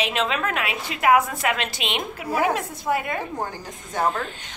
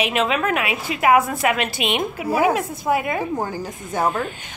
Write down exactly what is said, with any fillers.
November ninth, two thousand seventeen. Good morning, yes. Missus Fleiter. Good morning, Missus Albert.